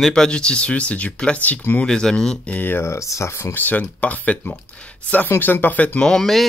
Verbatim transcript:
Ce n'est pas du tissu, c'est du plastique mou les amis et euh, ça fonctionne parfaitement. Ça fonctionne parfaitement mais